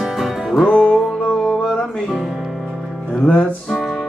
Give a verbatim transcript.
roll over to me and let's